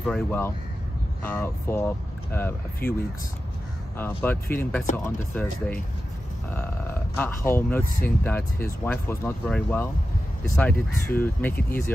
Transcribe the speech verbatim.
very well uh, for uh, a few weeks, uh, but feeling better on the Thursday. Uh, at home, noticing that his wife was not very well, decided to make it easier